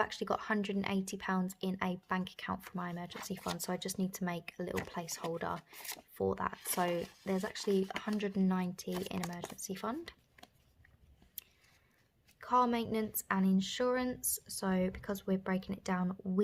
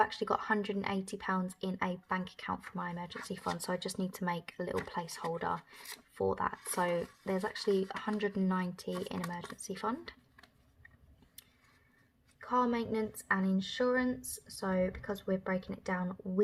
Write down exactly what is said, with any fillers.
actually got one hundred and eighty pounds in a bank account for my emergency fund, so I just need to make a little placeholder for that. So there's actually one hundred and ninety in emergency fund. Car maintenance and insurance, so because we're breaking it down